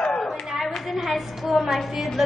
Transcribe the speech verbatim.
When I was in high school, my food looked